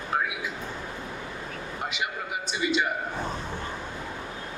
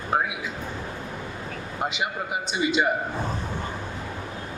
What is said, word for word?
आणि अशा प्रकारचे विचार